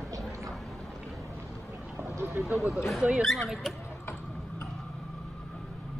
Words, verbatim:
どこ行く？そういうそのまま行って。